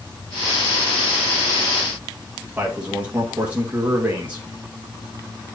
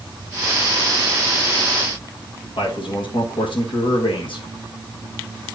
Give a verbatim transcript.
Life was once more coursing through her veins.